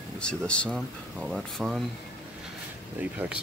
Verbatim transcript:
You see the sump, all that fun. The apex